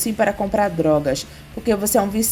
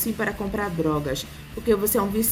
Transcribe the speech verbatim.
sim para comprar drogas, porque você é um viciado.